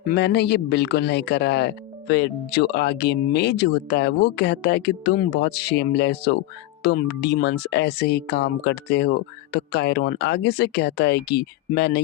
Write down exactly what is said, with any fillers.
मैंने ये बिल्कुल नहीं करा है। फिर जो आगे मेज होता है वो कहता है कि तुम बहुत शेमलेस हो, तुम डीमंस ऐसे ही काम करते हो। तो कायरॉन आगे से कहता है कि मैंने